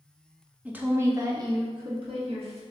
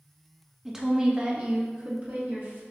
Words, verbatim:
It told me that you could put your